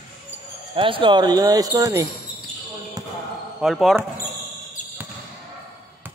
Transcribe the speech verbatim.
Eh, score. Yun na score ni. All four.